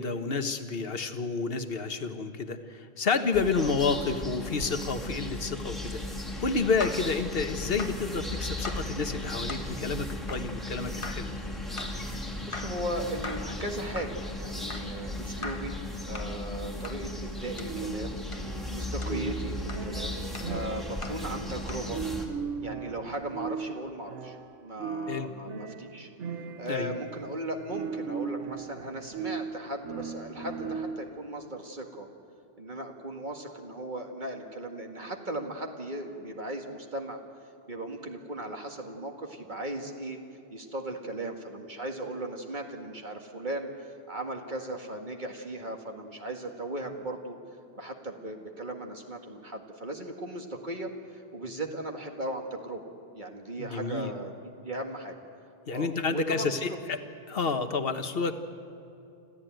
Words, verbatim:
وناس بيعاشروه وناس بيعاشرهم كده، ساعات بيبقى بينهم مواقف وفي ثقة وفي قلة ثقة وكده. قُل لي بقى كده أنت إزاي بتقدر تكسب ثقة الناس اللي حواليك من كلامك الطيب وكلامك الحلو؟ بُص، هو كذا حاجة، أسلوبي، آآ طريقة إبدائي للكلام، مصداقيتي في الكلام، آآ باكون عن تجربة، يعني لو حاجة ما أعرفش باقول ما أعرفش، ما حلو. ما ما أفتيش. آآ أيوه. ممكن أقول لك ممكن أقول لك مثلًا أنا سمعت حد، بس الحد ده حتى يكون مصدر ثقة، إن أنا أكون واثق إن هو نقل الكلام، لإن حتى لمّا حد ي بيبقى عايز مستمع، بيبقى ممكن يكون على حسب الموقف يبقى عايز إيه، يصطاد الكلام، فأنا مش عايز أقول له أنا سمعت إن مش عارف فلان عمل كذا فنجح فيها، فأنا مش عايز أتوّهك برضه ب حتى ب بكلام أنا سمعته من حد، فلازم يكون مصداقية، وبالذات أنا باحب أوي عن تجربة، يعني دي جميل. حاجة دي دي أهم حاجة. يعني آه، أنت عندك وطبعًا أساسي أسلوب. أ آه طبعًا أسلوبك